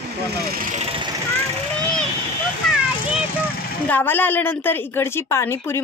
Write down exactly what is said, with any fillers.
गावाला आल्यानंतर इकडची पाणीपुरी